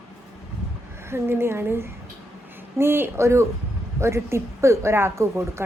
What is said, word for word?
അങ്ങനെയാണ്. നീ ഒരു ഒരു ടിപ്പ് ഒരാൾക്ക് കൊടുക്കണം.